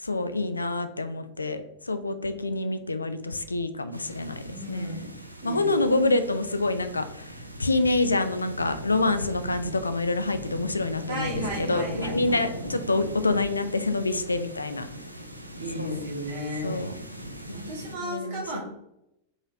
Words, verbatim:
そう、いいなって思って、総合的に見て割と好きかもしれないですね。まあ、炎のゴブレットもすごいなんかティーネイジャーのなんかロマンスの感じとかもいろいろ入ってて面白いなと思うんですけど、みんなちょっと大人になって背伸びしてみたいな。いいですよね。私もアズカバン